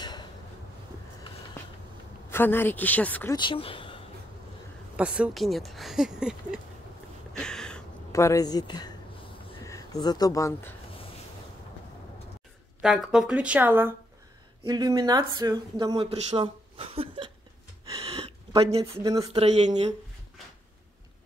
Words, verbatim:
Фонарики сейчас включим. Посылки нет. Паразиты. Зато бант. Так, повключала иллюминацию. Домой пришла. Поднять себе настроение.